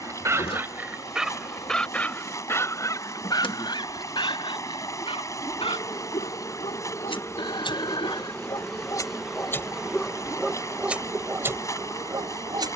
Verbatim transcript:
(no speech)